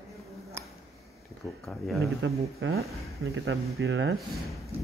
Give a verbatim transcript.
Dibuka ya. Ini kita buka, ini kita bilas.